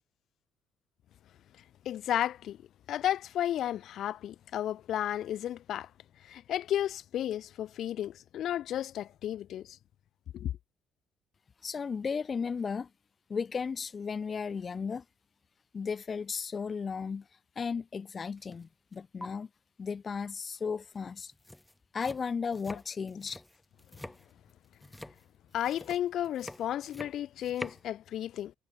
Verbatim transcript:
Exactly. Uh, that's why I'm happy our plan isn't packed. It gives space for feelings, not just activities. So, do you remember weekends when we are younger? They felt so long and exciting, but now they pass so fast. I wonder what changed. I think a responsibility changed everything.